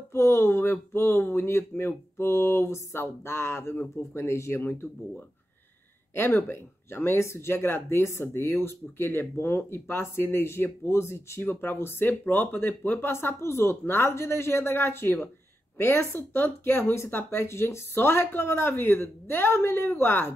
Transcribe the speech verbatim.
Povo, meu povo bonito, meu povo saudável, meu povo com energia muito boa. É, meu bem, já amanhece o dia, agradeça a Deus, porque Ele é bom, e passe energia positiva para você próprio, depois passar para os outros. Nada de energia negativa. Pensa o tanto que é ruim você estar perto de gente só reclama da vida. Deus me livre e guarde.